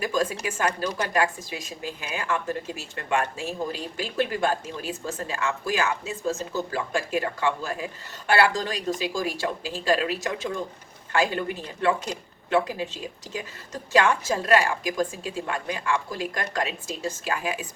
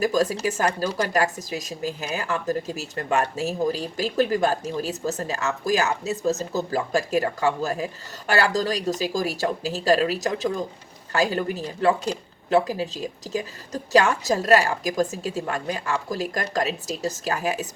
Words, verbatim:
Person के साथ no contact situation में है, आप दोनों के बीच में बात नहीं हो रही, बिल्कुल भी बात नहीं हो रही। इस पर्सन ने आपको या आपने इस पर्सन को ब्लॉक करके रखा हुआ है और आप दोनों एक दूसरे को रीच आउट नहीं कर रहे। रीच आउट छोड़ो, हाय हेलो भी नहीं है, ब्लॉक है, ब्लॉक एनर्जी है, ठीक है। तो क्या चल रहा है आपके पर्सन के दिमाग में, आपको लेकर करंट स्टेटस क्या है, इस